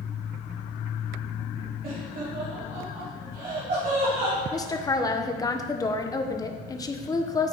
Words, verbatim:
Mister Carlyle had gone to the door and opened it, and she flew close